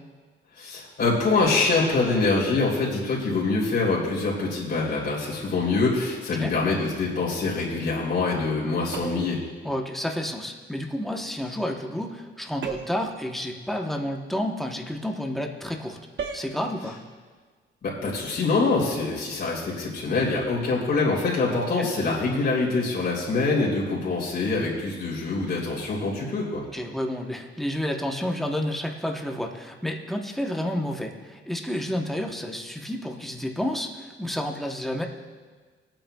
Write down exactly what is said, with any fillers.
Heu, pour un chien plein d'énergie, en fait, dis-toi qu'il vaut mieux faire, heu, plusieurs petites balades, hein. C'est souvent mieux, ça lui OK. permet de se dépenser régulièrement et de moins s'ennuyer. OK, ça fait sens. Mais du coup, moi, si un jour avec le boulot, je rentre tard et que j'ai pas vraiment le temps, enfin, j'ai que le temps pour une balade très courte, c'est grave ou pas? Bah, pas de souci, non, non, c'est si ça reste exceptionnel, il y a aucun problème. En fait, l'important, OK. c'est la régularité sur la semaine et de compenser avec plus de jeux ou d'attention quand tu peux, quoi. OK, ouais, bon, les les jeux et l'attention, j'en donne à chaque fois que je le vois. Mais quand il fait vraiment mauvais, est-ce que les jeux d'intérieur, ça suffit pour qu'il se dépense ou ça remplace jamais?